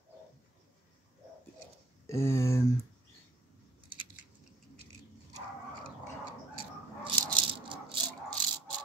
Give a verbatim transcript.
Um,